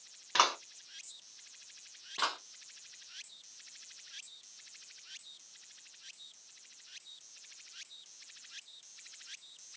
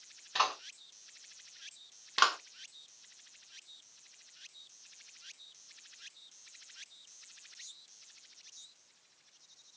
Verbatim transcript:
(no speech)